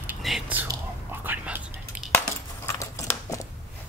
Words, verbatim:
熱を分かりますね。